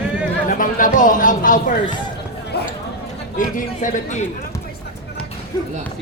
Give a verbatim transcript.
Malamang na po, out-outers. eighteen seventeen. Wala.